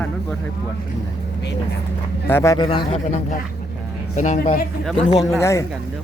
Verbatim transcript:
รถบดให้ปวดไปไปไปนั่งครับไปนั่งครับไปนั่งไปเป็นห่วงเลย